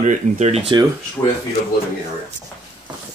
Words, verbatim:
one hundred thirty-two square feet of living area.